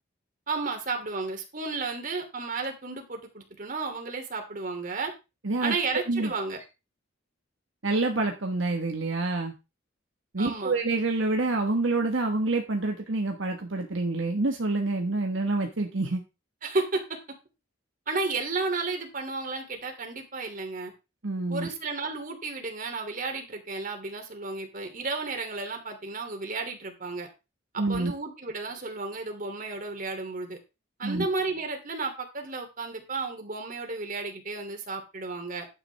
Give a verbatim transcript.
ஆமா சாப்பிடுவாங்க. ஸ்பூன்ல வந்து மேல துண்டு போட்டு குடுத்துட்டோம்னா, அவங்களே சாப்பிடுவாங்க. இது ஆனா ஆச்சரியமா இரைச்சிடுவாங்க. நல்ல பழக்கம் தான் இது இல்லையா? வீட்டு ஆமா. வேலைகள விட அவங்களோடத அவங்களே பண்றதுக்கு நீங்க பழக்கப்படுத்துறீங்களே! இன்னும் சொல்லுங்க. இன்னும் என்னலாம் வச்சிருக்கீங்க? ஆனா எல்லா நாளும் இது பண்ணுவாங்களான்னு கேட்டா கண்டிப்பா இல்லங்க. ஒரு ம். சில நாள் ஊட்டி விடுங்க. நான் விளையாடிட்டு இருக்கேன்ல அப்டிலாம் சொல்லுவாங்க. இப்ப இரவு நேரங்கள்லலாம் பார்த்தீங்கன்னா, அவங்க விளையாடிட்டு இருப்பாங்க. அப்ப வந்து ம். ஊட்டி விட தான் சொல்லுவாங்க. ஏதோ பொம்மையோட விளையாடும்பொழுது. அந்த ம். மாரி நேரத்துல நான் பக்கத்துல உட்காந்துப்பேன். அவங்க பொம்மையோட விளையாடிக்கிட்டே வந்து சாப்ட்டுடுவாங்க.